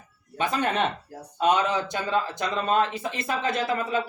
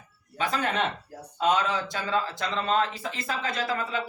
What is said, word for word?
बात समझा ना। और चंद्र चंद्रमा इस इस सब का जो है मतलब